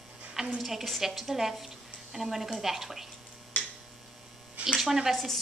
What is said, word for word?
I'm going to take a step to the left, and I'm going to go that way. Each one of us is